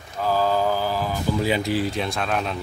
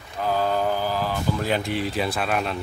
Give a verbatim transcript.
uh, pembelian di Dian Saranan.